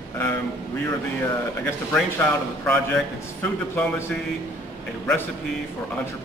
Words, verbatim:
Um, we are the, uh, I guess, the brainchild of the project. It's food diplomacy, a recipe for entrepreneurship.